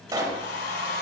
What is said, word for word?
(no speech)